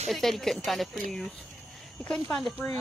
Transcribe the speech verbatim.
It said he couldn't find the fuse. He couldn't find the fuse.